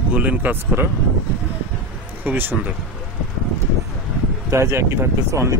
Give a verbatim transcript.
Golden কাজ করা, খুবই সুন্দর। প্রাইস একই থাকতেছে অনলি